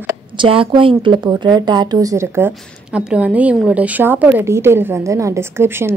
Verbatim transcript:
ஜாக்வா இங்கில் போடுற டேட்டூஸ் இருக்குது. அப்புறம் வந்து இவங்களோட ஷாப்போட டீட்டெயில்ஸ் வந்து நான் டிஸ்கிரிப்ஷன்